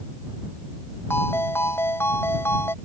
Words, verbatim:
(no speech)